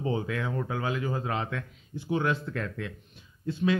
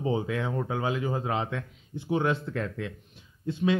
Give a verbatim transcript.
बोलते हैं होटल वाले जो हजरात हैं, इसको रस्त कहते हैं। इसमें